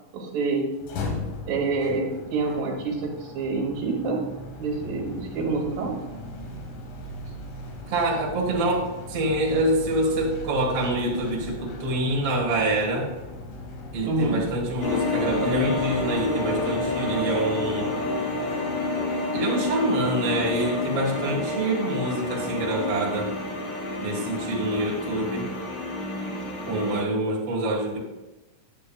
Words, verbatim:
Você é, tem algum artista que você indica desse estilo musical? Cara, porque não, sim, eh, se você colocar no YouTube, tipo, Twin Nova Era, ele tem Uhum. bastante música gravada, ele é um indígena, ele tem bastante, ele é um, ele é um xamã, né, ele tem bastante música, assim, gravada nesse sentido no YouTube, com algumas, com os áudios